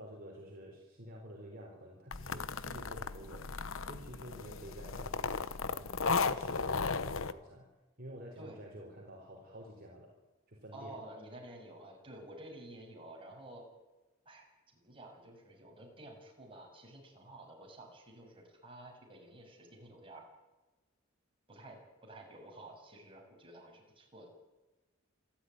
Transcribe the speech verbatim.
这个就是新加坡的这个样，可能它其实是过程中的，所以其实你也可以在因为我在柬埔寨就有看到好好几家了，就分店。哦，你那边有啊？对，我这里也有。然后，哎，怎么讲？就是有的店铺吧，其实挺好的。我小区就是它这个营业时间有点儿不太不太友好，其实我觉得还是不错的。